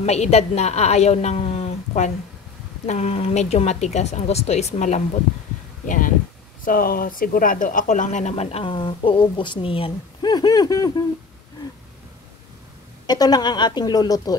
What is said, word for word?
may edad na aayaw ng kwan, ng medyo matigas. Ang gusto is malambot. Yan. So, sigurado ako lang na naman ang uubos niyan. Ito lang ang ating lulutuin.